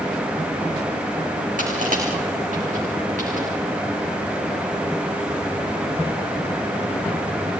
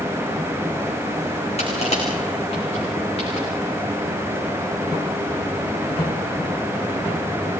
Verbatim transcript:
(no speech)